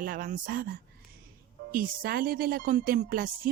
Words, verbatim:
la avanzada y sale de la contemplación